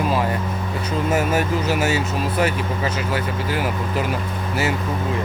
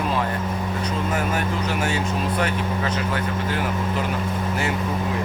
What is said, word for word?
Немає. Якщо знайду вже на іншому сайті, поки ще Леся Петрівна повторно не інкубує.